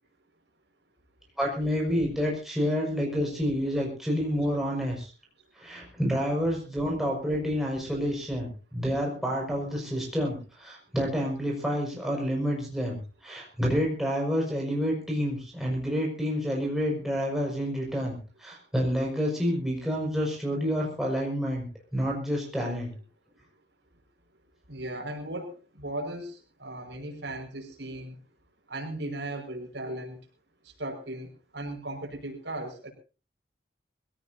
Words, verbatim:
But maybe that shared legacy is actually more honest. Drivers don't operate in isolation, they are part of the system that amplifies or limits them. Great drivers elevate teams, and great teams elevate drivers in return. The legacy becomes a story of alignment, not just talent. Yeah, and what bothers uh, many fans is seeing undeniable talent stuck in uncompetitive cars.